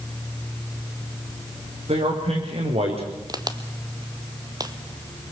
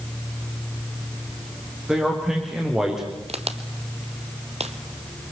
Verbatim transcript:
They are pink and white.